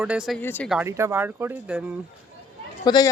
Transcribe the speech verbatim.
রোডে এসে গিয়েছি, গাড়িটা বার করি, দেন কোথায়